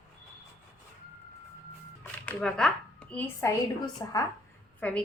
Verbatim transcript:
ಇವಾಗ ಈ ಸೈಡ್ಗೂ ಸಹ ಫೆವಿ